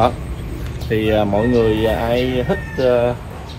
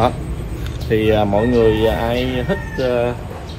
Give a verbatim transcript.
Đó. Thì à, mọi người ai thích uh,